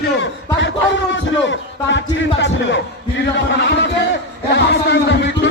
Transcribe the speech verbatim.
তার কর্ম ছিল, তার চিন্তা ছিল। তিনি যখন আমাকে